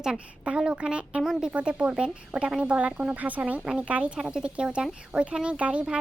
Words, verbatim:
যান তাহলে ওখানে এমন বিপদে পড়বেন ওটা মানে বলার কোনো ভাষা নেই। মানে গাড়ি ছাড়া যদি কেউ যান ওইখানে গাড়ি ভাড়া